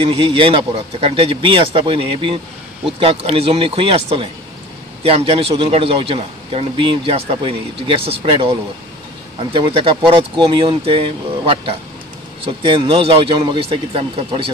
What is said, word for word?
ही येना परत कारण तेजे बी आसता पळय न्ही हे बी उदकाक आनी जमनीक खंय आसतलें ते आमच्यांनी सोदून काडून जावचें ना कारण बी जे आसता पळय न्ही it gets spread all over आनी त्यामुळे ताका परत कोंब येवन ते वाडटा सो ते न जावचें म्हणून म्हाका दिसता की आमकां थोडेशें